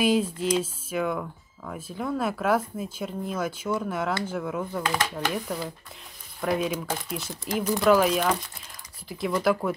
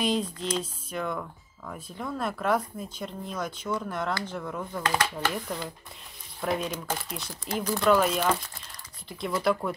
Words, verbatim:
И здесь зеленая, красные чернила, черный, оранжевый, розовый, фиолетовый. Проверим, как пишет. И выбрала я все-таки вот такой